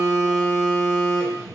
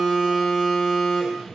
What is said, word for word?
(no speech)